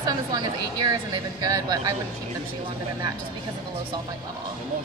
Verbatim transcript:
Some as long as eight years and they've been good, but I wouldn't keep them any longer than that just because of the low sulfite level.